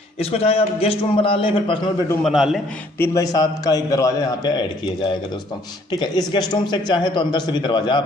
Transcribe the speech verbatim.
इसको चाहे आप गेस्ट रूम बना लें, फिर पर्सनल बेडरूम बना लें, तीन बाई सात का एक दरवाजा यहाँ पे ऐड किया जाएगा दोस्तों। ठीक है, इस गेस्ट रूम से चाहे तो अंदर से भी दरवाजा